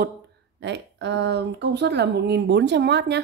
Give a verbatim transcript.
Đấy, uh, công suất là một nghìn bốn trăm oát nhá.